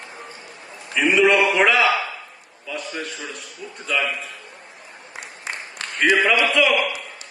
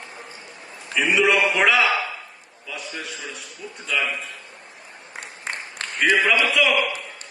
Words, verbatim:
ఇందులో కూడా బసవేశ్వరుడు స్ఫూర్తి దాగి ఈ ప్రభుత్వం